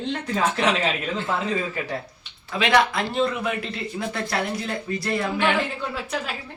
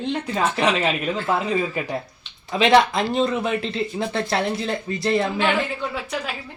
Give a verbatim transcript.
എല്ലാത്തിനും ആക്രാന്തം കാണിക്കില്ല, പറഞ്ഞു തീർക്കട്ടെ. അപ്പൊ ഇതാ അഞ്ഞൂറ് രൂപ ഇട്ടിട്ട് ഇന്നത്തെ ചലഞ്ചിലെ വിജയി അമ്മയാണ്.